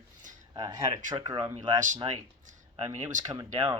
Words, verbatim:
Uh, had a trucker on me last night. I mean, it was coming down